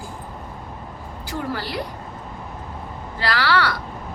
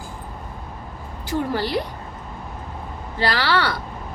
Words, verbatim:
చూడు మళ్ళీ రా.